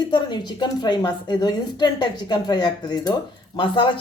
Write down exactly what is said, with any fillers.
ಈ ಥರ ನೀವು ಚಿಕನ್ ಫ್ರೈ ಮಸ್ ಇದು ಇನ್ಸ್ಟೆಂಟಾಗಿ ಚಿಕನ್ ಫ್ರೈ ಆಗ್ತದೆ. ಇದು ಮಸಾಲ